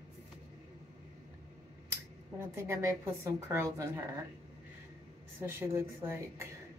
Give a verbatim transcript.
But I think I may put some curls in her so she looks like